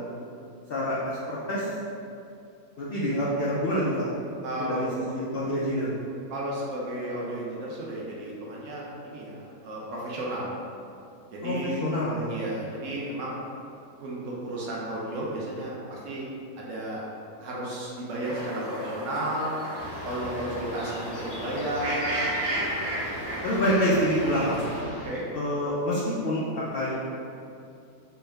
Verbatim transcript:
secara expertise berarti di kayak gimana tuh, Kak? Eee, dari Kalau sisi audio engineer? kalau sebagai audio engineer sudah jadi hitungannya ini ya, eee, profesional. Jadi Profesional ya? iya, jadi memang untuk urusan audio biasanya pasti ada harus dibayar secara profesional, kalau konsultasi juga dibayar. Tapi balik lagi ke belakang, Oke. eee, meskipun Kakak